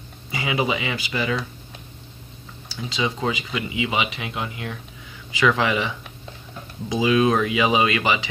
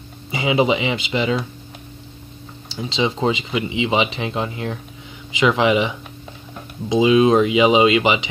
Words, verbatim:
handle the amps better. And so of course you can put an E V O D tank on here. I'm sure if I had a blue or yellow E V O D tank